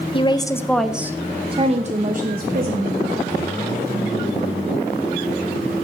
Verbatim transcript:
He raised his voice, turning to the motionless prisoner.